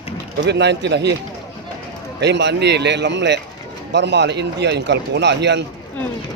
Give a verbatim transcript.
covid nineteen a hi keimah ni le lam le Burma le India in kalpuna hian